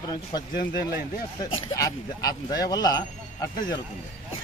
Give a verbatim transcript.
పద్దెనిమిది ఏళ్ళు అయింది. అతని దయ వల్ల అట్లే జరుగుతుంది.